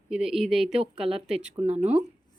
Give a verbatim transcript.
ఇది ఇదైతే ఒక కలర్ తెచ్చుకున్నాను.